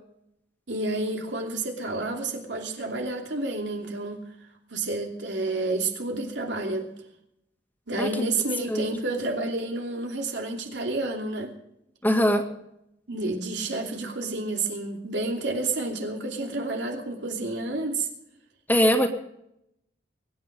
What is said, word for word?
E aí, quando você tá lá, você pode trabalhar também, né? Então, você é, estuda e trabalha. Daí, ah, nesse meio tempo, eu trabalhei num, num restaurante italiano, né? Aham. Uhum. De, de chefe de cozinha, assim, bem interessante. Eu nunca tinha trabalhado com cozinha antes. É, mas